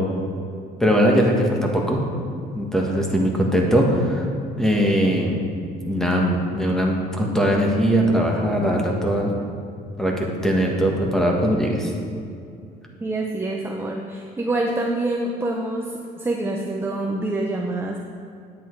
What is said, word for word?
pero bueno, ya sé que falta poco, entonces estoy muy contento. Eh, nada, de una, con toda la energía, trabajar, a darla toda, para que tener todo preparado cuando llegues. Y así es, amor. Igual también podemos seguir haciendo videollamadas